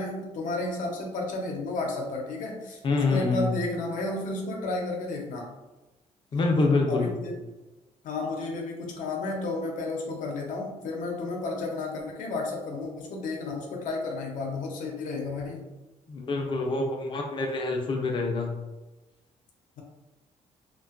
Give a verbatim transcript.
तुम्हारे हिसाब से पर्चा भेजूंगा व्हाट्सएप पर, ठीक है? हम्म उसको एक बार हम्म, देखना भाई, और फिर उसको ट्राई करके देखना। बिल्कुल बिल्कुल। अभी मुझे, हाँ मुझे भी अभी कुछ काम है तो मैं पहले उसको कर लेता हूँ, फिर मैं तुम्हें पर्चा बना करके व्हाट्सएप करूँगा, उसको देखना, उसको ट्राई करना एक बार, बहुत सही रहेगा भाई। बिल्कुल वो बहुत मेरे लिए हेल्पफुल भी रहेगा।